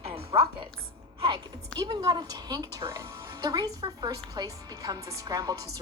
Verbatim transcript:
and rockets. Heck, it's even got a tank turret. The race for first place becomes a scramble to survive.